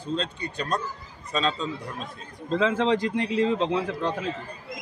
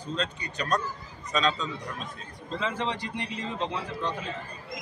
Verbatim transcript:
सूरज की चमक सनातन धर्म से। विधानसभा जीतने के लिए भी भगवान से प्रार्थना की।